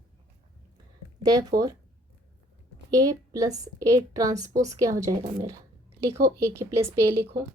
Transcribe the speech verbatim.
therefore A plus A transpose क्या हो जाएगा मेरा, लिखो ए की प्लेस पे ए लिखो,